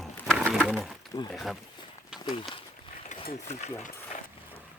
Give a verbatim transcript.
นี่มันนะครับสีสีเขียว